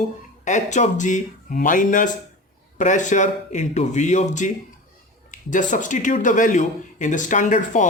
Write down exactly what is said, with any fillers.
H of G minus pressure into V of G. Just substitute the value in the standard form